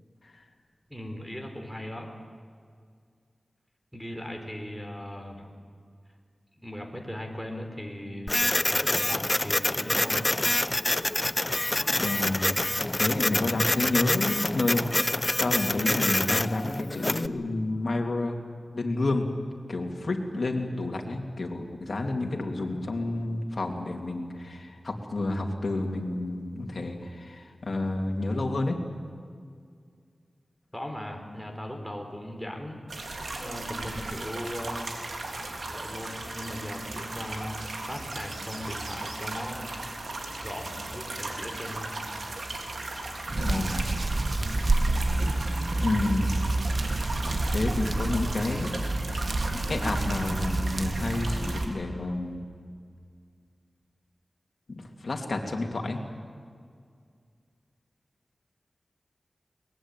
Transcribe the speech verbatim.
Ừm, ý nó cũng hay đó. Ghi lại thì, ờ, gặp mấy từ hay quen nữa thì tới lần sau thì sẽ nhớ lâu hơn. Ờ, thế thì mày có dám thấy nhớ nơi không? Tao là thấy là người ta dán cái chữ Mirror lên gương, kiểu freak lên tủ lạnh ấy, kiểu dán lên những cái đồ dùng trong phòng để mình học, vừa học từ mình có thể ờ, nhớ lâu hơn ấy. Có mà, nhà tao lúc đầu cũng dán, ơ, tùm lum kiểu, ơ, vậy luôn, nhưng mà giờ chỉ qua tắt tag xong điện thoại cho nó gọn, viết thành chữ ở trên thôi. Ừm, thế thì có những cái cái app nào mình hay sử dụng để mà flashcard trong điện thoại ấy?